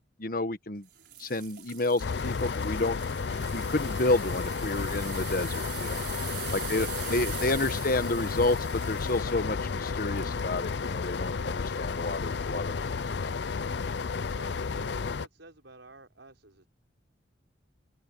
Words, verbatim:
you know, we can send emails to people, but we don't, we couldn't build one if we were in the desert, you know? Like, they they they understand the results, but there's still so much mysterious about it, you know, they don't understand a lot of a lot of it. What it says about our us is